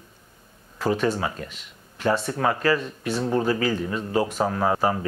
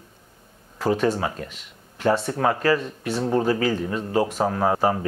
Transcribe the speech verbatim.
Protez makyaj. Plastik makyaj bizim burada bildiğimiz doksanlardan